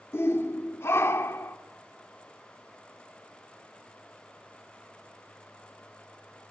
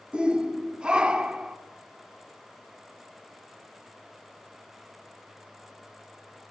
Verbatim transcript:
(no speech)